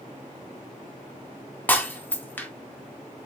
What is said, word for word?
(no speech)